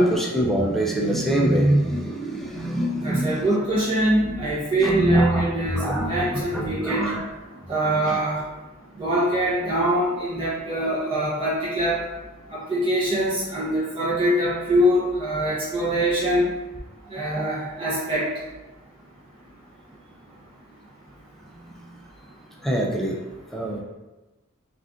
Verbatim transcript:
pushing boundaries in the same way? That's a good question. I feel like it uh, sometimes we get the bogged down in that uh, uh, particular applications and then forget the pure uh, exploration uh, aspect. I agree. Uh,